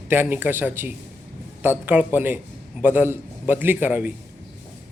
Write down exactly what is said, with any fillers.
त्या निकषाची तात्काळपणे बदल बदली करावी.